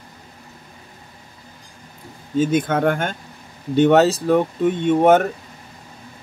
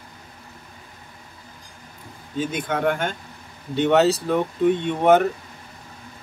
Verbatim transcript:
ये दिखा रहा है डिवाइस लॉक टू यूर